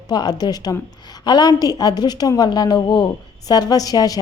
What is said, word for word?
అదృష్టం. అలాంటి అదృష్టం వల్ల నువ్వు సర్వస్య